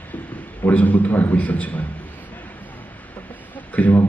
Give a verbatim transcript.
오래전부터 알고 있었지만 그녀와